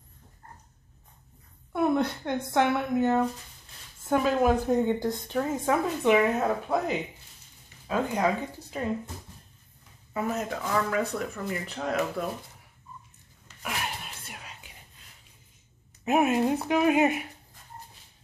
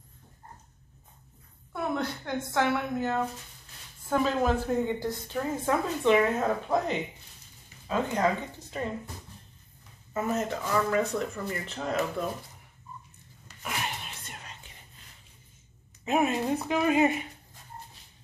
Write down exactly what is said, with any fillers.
Oh, it sounded like meow. Somebody wants me to get this string. Somebody's learning how to play. Okay, I'll get the string. I'm going to have to arm wrestle it from your child, though. Alright, let me see if I can get it. Alright, let's go over here.